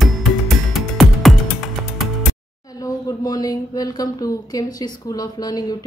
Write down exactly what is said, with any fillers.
Hello, good morning. Welcome to Chemistry School of Learning YouTube.